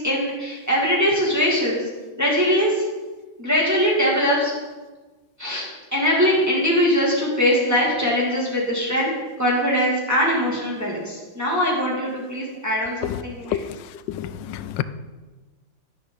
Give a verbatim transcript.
in everyday situations, resilience gradually develops, enabling individuals to face life challenges with strength, confidence, and emotional balance. Now, I want you to please add on something more.